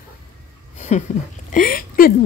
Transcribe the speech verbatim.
Good